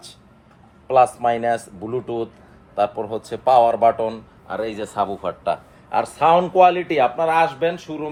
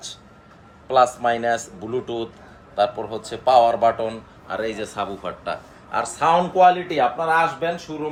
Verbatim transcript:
Plus minus, Bluetooth, তারপর হচ্ছে power button, আর এই যে সাবউফারটা। আর সাউন্ড কোয়ালিটি আপনারা আসবেন শোরুম